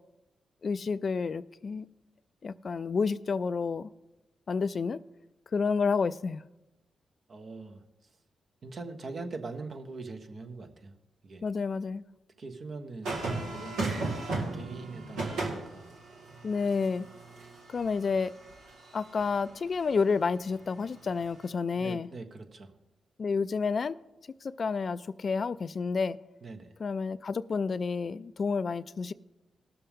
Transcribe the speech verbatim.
의식을 이렇게 약간 무의식적으로 만들 수 있는 그런 걸 하고 있어요. 어 괜찮은 자기한테 맞는 방법이 제일 중요한 것 같아요. 이게 맞아요, 맞아요. 특히 수면은 개인에 따라 다르니까. 네. 그러면 이제 아까 튀김을 요리를 많이 드셨다고 하셨잖아요, 네 그전에. 네 그렇죠. 근데 요즘에는 식습관을 아주 좋게 하고 계신데 네네. 그러면 가족분들이 도움을 많이 주시